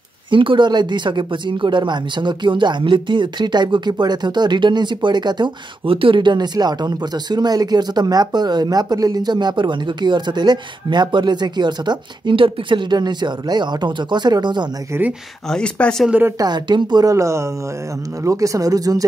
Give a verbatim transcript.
इन्कोडरलाई दिइसकेपछि इन्कोडरमा हामीसँग के हुन्छ, हामीले ती थ्री टाइपको के पढेका थियौँ त, रिडन्डेन्सी पढेका थियौँ। हो त्यो रिडन्डेन्सीलाई हटाउनु पर्छ। सुरुमा यसले के गर्छ त, म्यापर म्यापरले लिन्छ। म्यापर भनेको के गर्छ त्यसले, म्यापरले चाहिँ के गर्छ त, इन्टरपिक्सल रिडन्डेन्सीहरूलाई हटाउँछ। कसरी हटाउँछ भन्दाखेरि स्पेसियल र टेम्पोरल लोकेसनहरू जुन